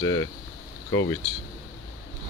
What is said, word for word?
the COVID.